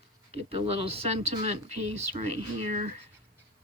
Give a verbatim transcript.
Get the little sentiment piece right here.